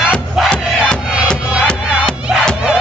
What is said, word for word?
(no speech)